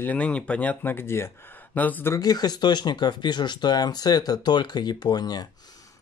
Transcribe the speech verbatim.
непонятно где. Но в других источниках пишут, что эй эм си это только Япония.